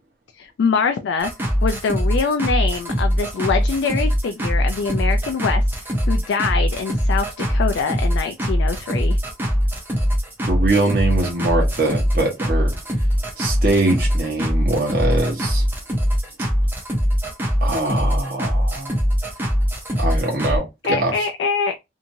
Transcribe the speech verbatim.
Martha was the real name of this legendary figure of the American West who died in South Dakota in nineteen oh three. Her real name was Martha, but her stage name was... Oh, I don't know. Gosh.